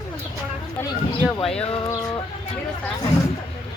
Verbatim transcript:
अनि यो भयो